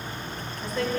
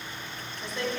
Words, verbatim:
As they